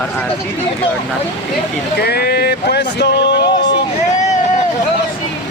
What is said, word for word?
¿Qué puesto?